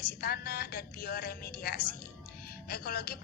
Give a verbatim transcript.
tanah dan bioremediasi. Ekologi